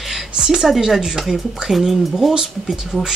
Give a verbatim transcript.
Si ça a déjà duré, vous prenez une grosse poupée qui vaut